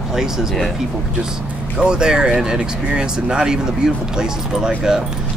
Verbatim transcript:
places yeah. where people could just go there and, and experience, and not even the beautiful places, but like a